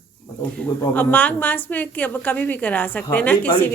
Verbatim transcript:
बताओ उसको कोई प्रॉब्लम। अब माघ मास में कभी भी करा सकते हैं ना किसी